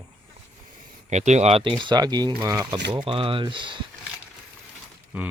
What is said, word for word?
Ito yung ating saging mga kabokals.